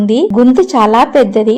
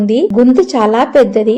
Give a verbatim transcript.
ఉంది. గొంతు చాలా పెద్దది.